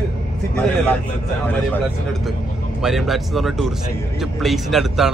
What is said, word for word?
city Mariam പ്ലാറ്റ്സിന്റെ അടുത്ത് മരിയം പ്ലാറ്റ്സ് എന്ന് പറഞ്ഞ ടൂറിസ്റ്റ് പ്ലേസിന്റെ അടുത്താണ്